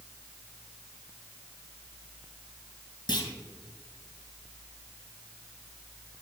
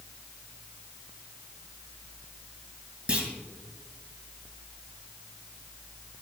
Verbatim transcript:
(no speech)